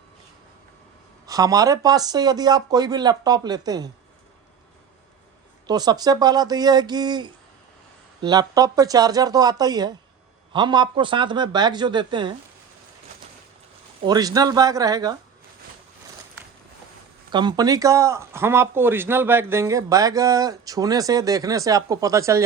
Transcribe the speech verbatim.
हमारे पास से यदि आप कोई भी लैपटॉप लेते हैं तो सबसे पहला तो ये है कि लैपटॉप पे चार्जर तो आता ही है। हम आपको साथ में बैग जो देते हैं ओरिजिनल बैग रहेगा, कंपनी का हम आपको ओरिजिनल बैग देंगे। बैग छूने से देखने से आपको पता चल